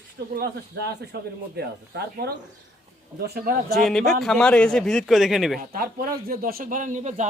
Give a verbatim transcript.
বৈশিষ্ট্যগুলো আছে যা আছে সবের মধ্যে আছে। তারপরেও দর্শক ভাড়া যে নেবে খামারে এসে ভিজিট করে দেখে নেবে। তারপরেও যে দর্শক ভাড়া নেবে